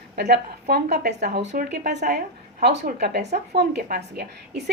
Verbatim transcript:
मतलब फर्म का पैसा हाउस होल्ड के पास आया, हाउस होल्ड का पैसा फर्म के पास गया। इसे